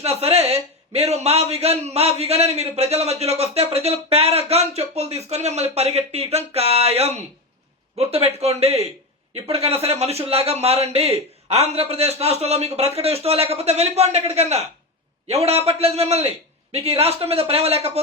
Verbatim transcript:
సరే మీరు మా విగన్ మా విగన్ అని మీరు ప్రజల మధ్యలోకి వస్తే ప్రజలు పారాగాన్ చెప్పులు తీసుకొని మిమ్మల్ని పరిగెట్టియటం ఖాయం. గుర్తుపెట్టుకోండి. ఇప్పటికైనా సరే మనుషుల్లాగా మారండి. ఆంధ్రప్రదేశ్ రాష్ట్రంలో మీకు బ్రతకడం ఇష్టం లేకపోతే వెళ్ళిపోండి ఎక్కడికన్నా. ఎవడు ఆపట్లేదు మిమ్మల్ని. మీకు ఈ రాష్ట్రం మీద ప్రేమ లేకపోతే